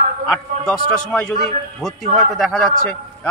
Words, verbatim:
আট দশটার সময় যদি ভর্তি হয় তো দেখা যাচ্ছে